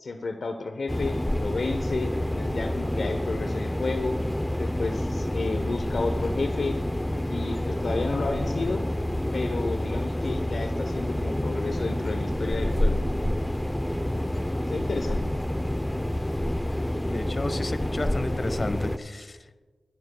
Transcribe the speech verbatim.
se enfrenta a otro jefe, lo vence, ya, ya hay progreso en el juego, después eh, busca otro jefe y pues todavía no lo ha vencido, pero digamos que ya está haciendo como progreso dentro de la historia del juego. Es interesante. De hecho, sí se escucha bastante interesante.